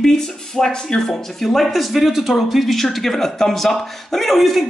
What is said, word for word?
Beats Flex earphones. If you like this video tutorial, please be sure to give it a thumbs up. Let me know what you think